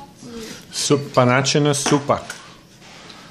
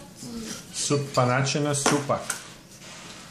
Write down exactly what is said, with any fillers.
Sup, panache na supak.